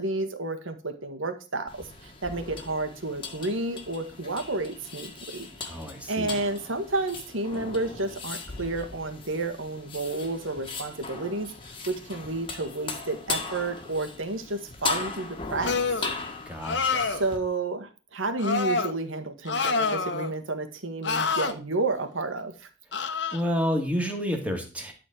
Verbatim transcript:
these or conflicting work styles that make it hard to agree or cooperate smoothly. Oh, I see. And sometimes team members just aren't clear on their own roles or responsibilities, which can lead to wasted effort or things just falling through the cracks. Gotcha. So, how do you usually handle tension or disagreements on a team that you're a part of? Well, usually if there's t-